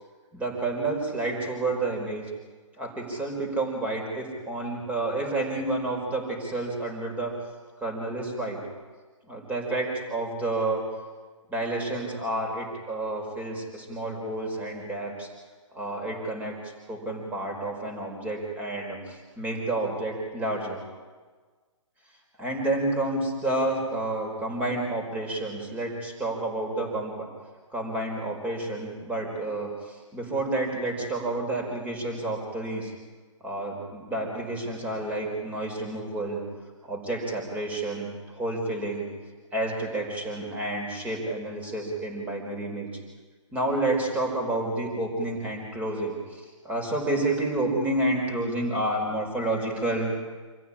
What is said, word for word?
The kernel slides over the image. A pixel become white if on uh, if any one of the pixels under the kernel is white. Uh, the effects of the dilations are it uh, fills small holes and gaps. Uh, it connects broken part of an object and make the object larger. And then comes the uh, combined operations. Let's talk about the com- combined operation. But uh, before that, let's talk about the applications of these. Uh, the applications are like noise removal, object separation, hole filling, edge detection, and shape analysis in binary image. Now let's talk about the opening and closing. Uh, so basically, opening and closing are morphological